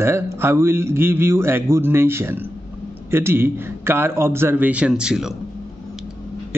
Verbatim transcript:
I will give you a good nation এটি কার observation ছিল